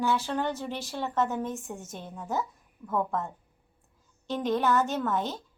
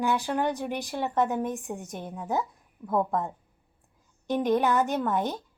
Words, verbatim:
National judicial academy സ്ഥിതി ചെയ്യുന്നത് ഭോപ്പാൽ. ഇന്ത്യയിൽ ആദ്യമായി